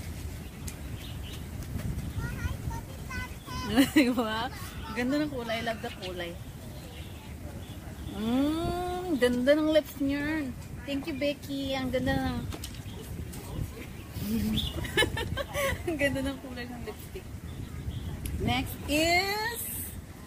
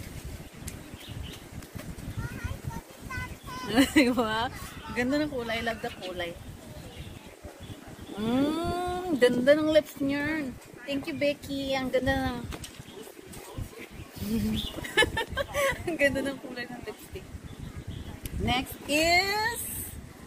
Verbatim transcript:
Diba? Ganda ng kulay. Love the kulay. Mmm, ganda ng lips niya. Thank you, Becky. Ang ganda ng ang ganda ng kulay ng lipstick. Next is